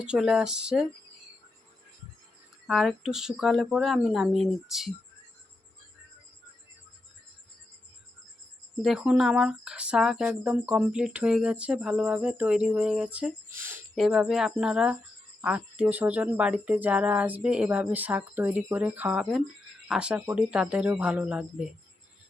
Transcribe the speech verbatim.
চলে আসছে, আর একটু শুকালে পরে আমি নামিয়ে নিচ্ছি। দেখুন আমার শাক একদম কমপ্লিট হয়ে গেছে, ভালোভাবে তৈরি হয়ে গেছে। এভাবে আপনারা আত্মীয় স্বজন বাড়িতে যারা আসবে এভাবে শাক তৈরি করে খাওয়াবেন, আশা করি তাদেরও ভালো লাগবে।